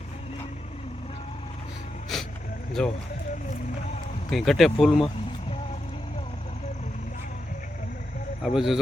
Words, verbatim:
જો કંઈ ઘટે ફૂલમાં આ બધું